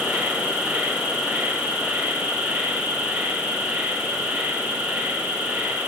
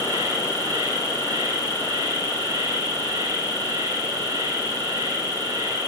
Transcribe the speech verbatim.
(no speech)